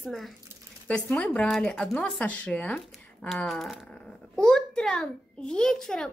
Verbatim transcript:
То есть мы брали одно саше. А... Утром, вечером